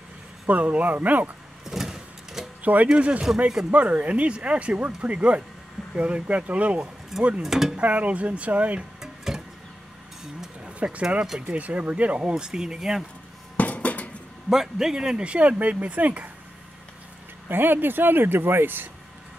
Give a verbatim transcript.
for a lot of milk. So I use this for making butter, and these actually work pretty good. You know, they've got the little wooden paddles inside. Fix that up in case I ever get a Holstein again. But digging in the shed made me think. I had this other device.